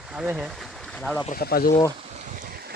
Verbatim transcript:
આવે છે. આવડો આપણે કપા જુઓ